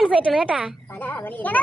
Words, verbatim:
പോയിട്ടുണ്ട് കേട്ടാ.